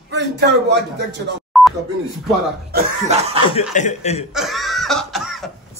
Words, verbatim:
Very terrible architecture. Up in his product.